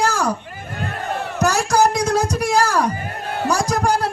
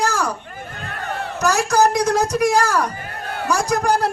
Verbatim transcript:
ట్రైకార్ నిధులు వచ్చినాయా? మర్చిపోయిన